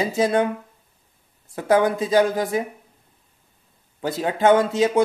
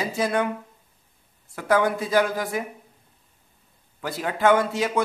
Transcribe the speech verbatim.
પંચાનમ સત્તાવન થી ચાલુ થશે, પછી અઠાવન થી એકો